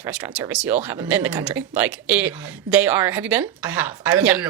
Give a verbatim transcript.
restaurant service you'll have in, mm. in the country. Like it, oh they are. Have you been? I have. I haven't yeah. been in a